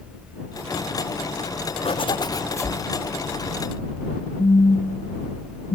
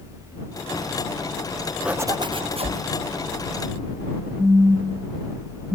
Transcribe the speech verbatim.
(no speech)